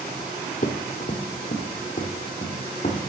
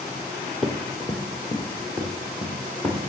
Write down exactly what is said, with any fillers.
(no speech)